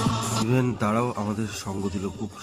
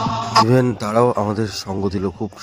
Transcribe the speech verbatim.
even তারাও আমাদের সঙ্গ দিল খুব